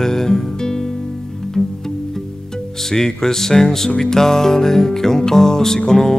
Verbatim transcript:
Sì, quel senso vitale che un po' si conosce